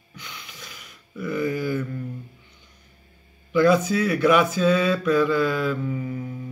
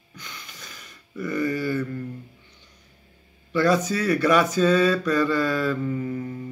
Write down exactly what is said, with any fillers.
Eh, ragazzi, grazie per... Ehm,